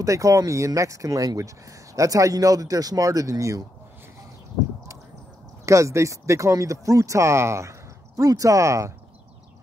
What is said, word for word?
what they call me in Mexican language. That's how you know that they're smarter than you. Because they, they call me the fruta. Fruta.